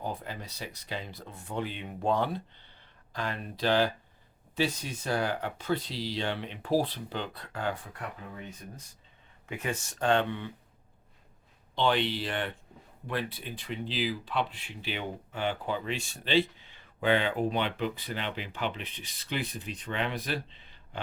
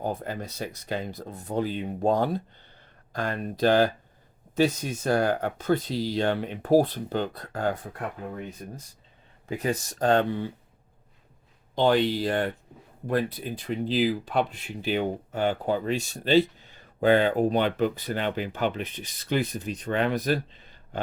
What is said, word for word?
of M S X Games Volume one, and uh, this is a, a pretty um, important book uh, for a couple of reasons, because um, I uh, went into a new publishing deal uh, quite recently, where all my books are now being published exclusively through Amazon.